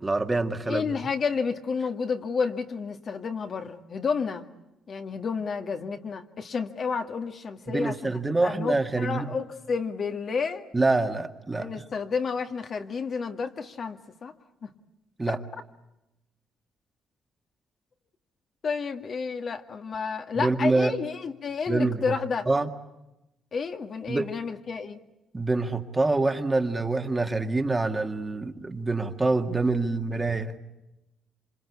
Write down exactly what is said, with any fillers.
العربية هندخلها ايه ب... الحاجة اللي بتكون موجودة جوه البيت وبنستخدمها بره؟ هدومنا، يعني هدومنا، جزمتنا، الشمس. اوعى تقول لي الشمسية عشان بنستخدمها واحنا خارجين. اقسم بالله لا لا لا بنستخدمها واحنا خارجين، دي نضارة الشمس صح؟ لا. طيب ايه؟ لا ما لا بن... ايه ايه ايه الاقتراح ده؟ اه ايه وبن ايه ب... بنعمل فيها ايه؟ بنحطها واحنا ال... واحنا خارجين على ال... بنحطها قدام المراية.